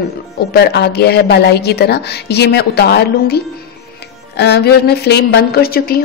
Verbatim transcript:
ऊपर आ गया है बालाई की तरह, ये मैं उतार लूंगी। व्यूअर्स मैं फ्लेम बंद कर चुकी हूँ।